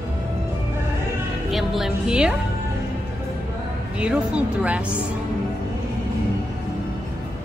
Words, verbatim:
emblem here. Beautiful dress.